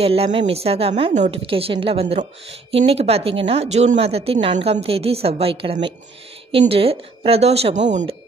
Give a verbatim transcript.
எல்லாமே மிஸ் ஆகாமல் நோட்டிஃபிகேஷனில் வந்துடும். இன்றைக்கி பார்த்திங்கன்னா ஜூன் மாதத்தின் நான்காம் தேதி செவ்வாய்க்கிழமை. இன்று பிரதோஷமும் உண்டு.